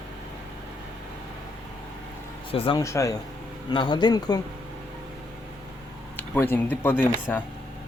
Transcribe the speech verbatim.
Все, залишаю на годинку. Потім подивимося